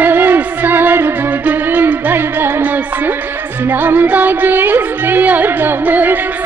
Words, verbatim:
Sar bugün bayram olsun, sinamda gizli yaramı